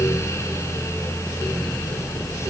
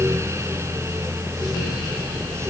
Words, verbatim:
(no speech)